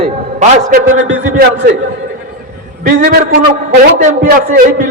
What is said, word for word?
বাস কেটে বিজেপি আনছে, বিজেপির কোন বহুত এমপি আছে এই